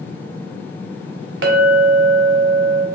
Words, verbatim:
(no speech)